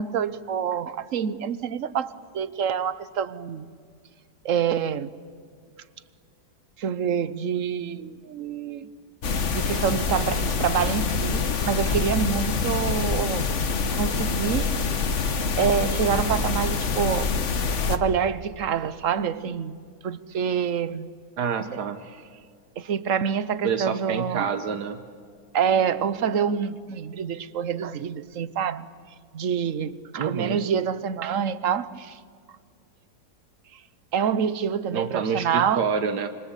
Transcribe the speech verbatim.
Então, tipo, assim, eu não sei nem se eu posso dizer que é uma questão, é, deixa eu ver, de, de questão de, traba de trabalho em si, mas eu queria muito conseguir é, chegar no patamar de, tipo, trabalhar de casa, sabe? Assim, porque, não Ah, sei, tá. assim, pra mim essa Poder questão só ficar em do, casa, né? é, ou fazer um, um híbrido, tipo, reduzido, assim, sabe? De, tipo, menos Uhum. dias na semana e tal. É um objetivo também Não tá no profissional. escritório, né?